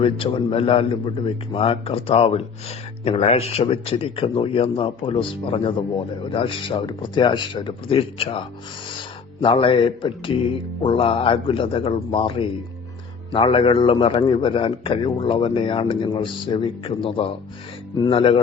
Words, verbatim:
വെച്ചവൻ മെല്ലാലിനും വിട്ടുവെക്കും. ആ കർത്താവിൽ ഞങ്ങൾ ആശ വെച്ചിരിക്കുന്നു എന്ന് പൗലോസ് പറഞ്ഞതുപോലെ ഒരു ആശ, ഒരു പ്രത്യാശ, ഒരു പ്രതീക്ഷ, നാളെ പറ്റി ഉള്ള ആകുലതകൾ മാറി നാളുകളിലും ഇറങ്ങി വരാൻ കഴിവുള്ളവനെയാണ് ഞങ്ങൾ സേവിക്കുന്നത്. ഇന്നലകൾ